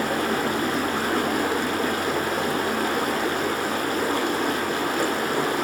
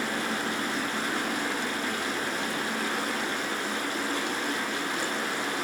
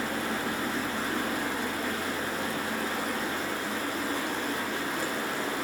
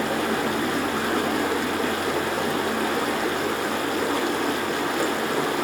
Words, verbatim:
(no speech)